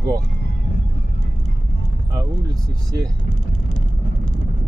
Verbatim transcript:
А улицы все